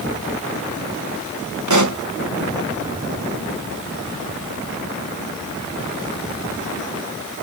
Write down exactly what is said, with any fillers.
(no speech)